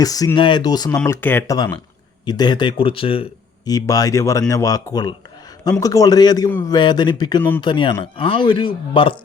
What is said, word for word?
Missing ആയ ദിവസം നമ്മൾ കേട്ടതാണ് ഇദ്ദേഹത്തെക്കുറിച്ച് ഈ ഭാര്യ പറഞ്ഞ വാക്കുകൾ നമുക്കൊക്കെ വളരെയധികം വേദനിപ്പിക്കുന്ന തന്നെയാണ്. ആ ഒരു ഭർത്താവ്